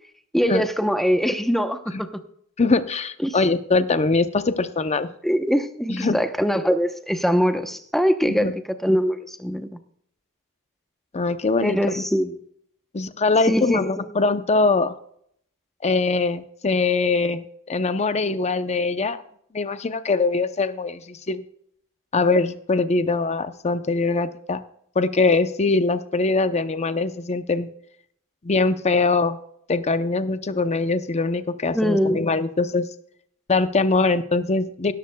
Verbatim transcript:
Y ella es como, eh, no. Oye, suéltame, mi espacio personal. Exacto, no, pero es, es amoroso. Ay, qué gatita tan amorosa, en verdad. Ay, qué bonito. Pero sí. Pues ojalá sí, y tu sí, mamá sí. pronto eh, se enamore igual de ella. Me imagino que debió ser muy difícil haber perdido a su anterior gatita, porque sí, las pérdidas de animales se sienten bien feo, te encariñas mucho con ellos y lo único que hacen los Mm. animalitos es darte amor. Entonces, de